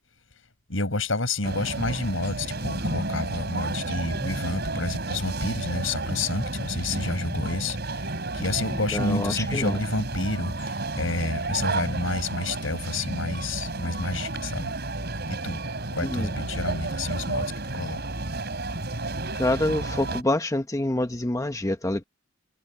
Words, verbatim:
E eu gostava assim, eu gosto mais de mods, tipo, eu colocava mods de revamp, por exemplo, dos vampiros, né, de Sacrosanct, não sei se você já jogou esse. Que assim, eu gosto não, muito, eu sempre jogo de vampiro, é, essa vibe mais, mais stealth, assim, mais, mais mágica, sabe? E tu, qual é tudo, hum. geralmente, assim, os mods que tu coloca? Cara, eu foco bastante em mods de magia, tá ligado?